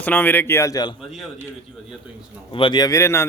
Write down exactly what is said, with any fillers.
ਸੁਣਾ ਵੀਰੇ ਕੀ ਹਾਲ ਚਾਲ? ਵਧੀਆ ਵਧੀਆ ਵੀਰ ਜੀ ਵਧੀਆ, ਤੁਸੀਂ ਸੁਣਾਓ? ਵਧੀਆ ਵੀਰੇ। ਨਾਂ